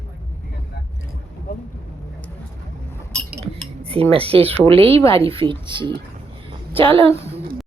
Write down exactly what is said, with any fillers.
Cinema শেষ হলেই বাড়ি ফিরছি। চলো।